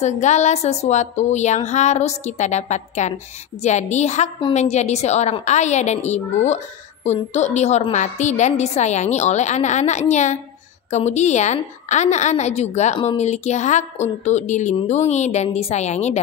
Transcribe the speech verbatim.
segala sesuatu yang harus kita dapatkan. Jadi hak menjadi seorang ayah dan ibu untuk dihormati dan disayangi oleh anak-anaknya. Kemudian anak-anak juga memiliki hak untuk dilindungi dan disayangi